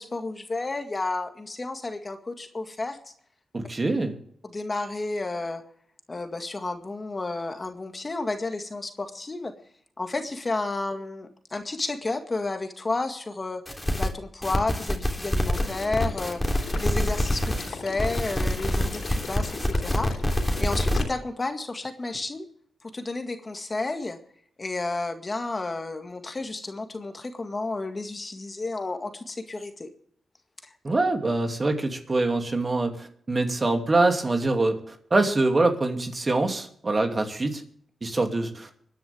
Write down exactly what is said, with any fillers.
sport où je vais, il y a une séance avec un coach offerte OK. pour démarrer, heu heu, bah, sur un bon, heu, un bon pied, on va dire, les séances sportives. En fait, il fait un, mmh, un petit check-up, heu, avec toi sur, heu, bah, ton poids, tes habitudes alimentaires, heu, les exercices que tu fais, heu, les journées que tu passes et cetera et ensuite il t'accompagne sur chaque machine pour te donner des conseils et heu, bien, heu, montrer justement te montrer comment, heu, les utiliser en en toute sécurité. Ouais, bah, c'est vrai que tu pourrais éventuellement, heu, mettre ça en place, on va dire, heu, voilà se voilà prendre une petite séance, voilà gratuite, histoire de